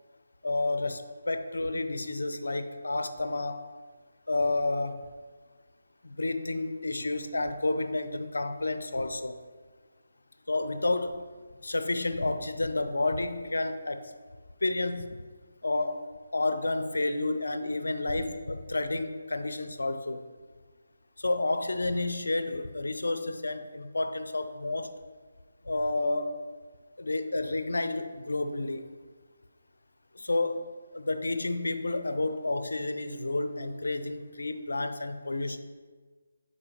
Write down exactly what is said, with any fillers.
uh, respiratory diseases like asthma, uh, breathing issues, and COVID nineteen complaints also. So without sufficient oxygen, the body can experience uh, organ failure and even life-threatening conditions also. So oxygen is shared resources and importance of most uh, re- recognized globally. So the teaching people about oxygen is role, encouraging tree plants and pollution